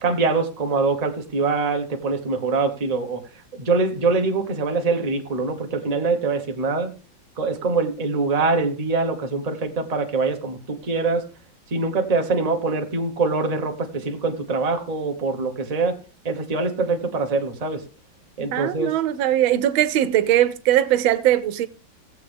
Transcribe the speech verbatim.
cambiados como ad hoc al festival, te pones tu mejor outfit, o, o yo, les, yo le digo que se vale hacer el ridículo, ¿no? Porque al final nadie te va a decir nada, es como el, el lugar, el día, la ocasión perfecta para que vayas como tú quieras. Si nunca te has animado a ponerte un color de ropa específico en tu trabajo o por lo que sea, el festival es perfecto para hacerlo, ¿sabes? Entonces, ah, no, no sabía. ¿Y tú qué hiciste? ¿Qué, qué de especial te pusiste?